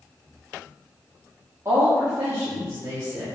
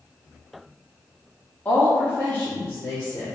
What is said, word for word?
All professions, they say,